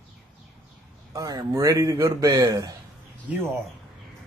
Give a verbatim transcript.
I am ready to go to bed. You are.